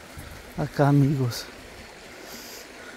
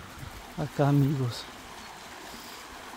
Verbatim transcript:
acá, amigos.